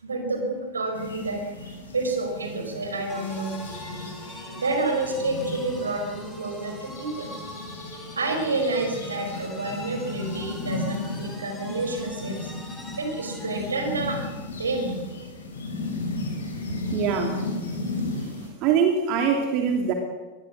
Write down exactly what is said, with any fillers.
But the book taught me that it's okay to say I don't know. That honesty actually brought me closer to people. I realized that vulnerability doesn't weaken relationships, it strengthens them. Yeah, I think I experienced that.